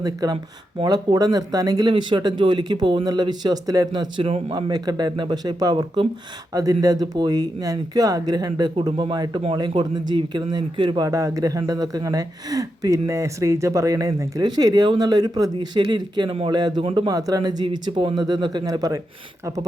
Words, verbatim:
നിൽക്കണം, മോളെ കൂടെ നിർത്താനെങ്കിലും വിശ്വേട്ടൻ ജോലിക്ക് പോകുന്നുള്ള വിശ്വാസത്തിലായിരുന്നു അച്ഛനും അമ്മയൊക്കെ ഉണ്ടായിരുന്നത്. പക്ഷേ ഇപ്പോൾ അവർക്കും അതിൻ്റെ അത് പോയി. ഞാൻ എനിക്കും ആഗ്രഹമുണ്ട് കുടുംബമായിട്ട് മോളെയും കൊടുന്ന് ജീവിക്കണം എന്ന് എനിക്കും ഒരുപാട് ആഗ്രഹമുണ്ട് എന്നൊക്കെ ഇങ്ങനെ പിന്നെ ശ്രീജ പറയണേ. എന്തെങ്കിലും ശരിയാവും എന്നുള്ളൊരു പ്രതീക്ഷയിൽ ഇരിക്കുകയാണ് മോളെ, അതുകൊണ്ട് മാത്രമാണ് ജീവിച്ച് പോകുന്നത് എന്നൊക്കെ ഇങ്ങനെ പറയും. അപ്പോൾ